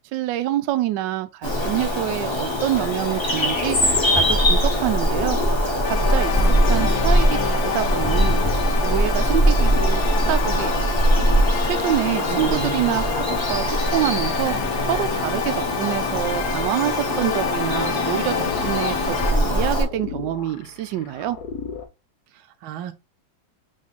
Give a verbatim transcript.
신뢰 형성이나 갈등 해소에 어떤 영향을 주는지 자주 분석하는데요. 각자 익숙한 스타일이 다르다 보니 오해가 생기기도 쉽다고 해요. 최근에 친구들이나 가족과 소통하면서 서로 다르게 접근해서 당황하셨던 적이나 오히려 덕분에 더 잘 이해하게 된 경험이 있으신가요? 아,